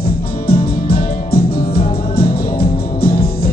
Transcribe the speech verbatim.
(no speech)